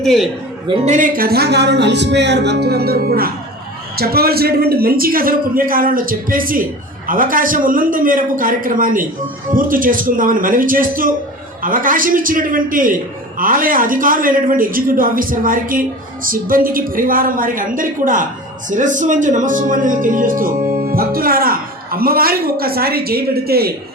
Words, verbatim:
వెంటనే కథాకారులు అలసిపోయారు. భక్తులందరూ కూడా చెప్పవలసినటువంటి మంచి కథలు పుణ్యకాలంలో చెప్పేసి అవకాశం ఉన్నంత మేరకు కార్యక్రమాన్ని పూర్తి చేసుకుందామని మనవి చేస్తూ, అవకాశం ఇచ్చినటువంటి ఆలయ అధికారులైనటువంటి ఎగ్జిక్యూటివ్ ఆఫీసర్ వారికి, సిబ్బందికి, పరివారం వారికి అందరికీ కూడా శిరస్సు వంచి నమస్సుమని తెలియజేస్తూ, భక్తులారా అమ్మవారికి ఒక్కసారి జై పెడితే